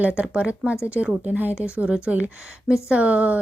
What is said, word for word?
तर परत माझं जे रुटीन आहे ते सुरूच होईल. मी स